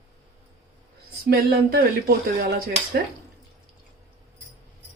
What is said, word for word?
Smell అంతా వెళ్ళిపోతుంది అలా చేస్తే.